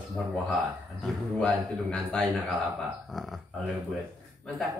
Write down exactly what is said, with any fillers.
Marwaha, di buruan itu dengan tai na kalapa. Kalau buat, mantap